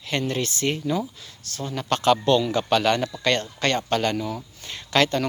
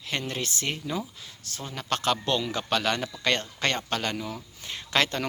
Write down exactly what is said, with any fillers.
Henry C, no? So napakabongga pala, napakaya kaya pala no. Kahit anong